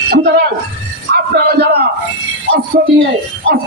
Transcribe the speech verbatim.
সুতরাং আপনারা যারা অস্ত্র নিয়ে